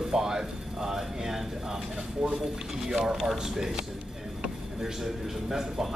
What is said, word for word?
five uh, and um, an affordable P D R art space, and, and, and there's a there's a method behind